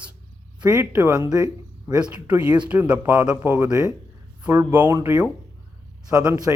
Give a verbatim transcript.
Feet வந்து west to east இந்த பாதை போகுது. Full பவுண்ட்ரியும் southern side